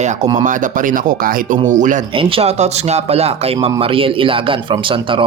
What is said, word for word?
Kaya kumamada pa rin ako kahit umuulan. And shoutouts nga pala kay Ma'am Mariel Ilagan from Santa Rosa.